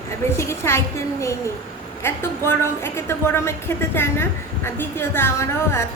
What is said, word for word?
আর বেশি কিছু আইটেম নেই নি। এত গরম, একে তো গরমে খেতে চায় না, আর দ্বিতীয়ত আমারও